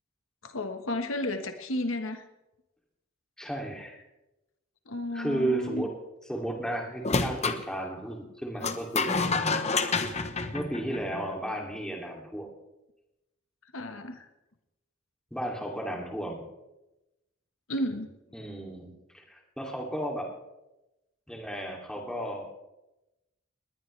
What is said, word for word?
ขอความช่วยเหลือจากพี่เนี่ยนะใช่อ๋คือสอมมติสมมตินะให้สร้างเหตุการณ์ขึ้นขึ้นมาก็คือเมื่อปีที่แล้วอะบ้านพี่อะน้ำท่วมค่ะบ้านเขาก็น้ำท่วมอืมอืมแล้วเขาก็แบบยังไงอ่ะเขาก็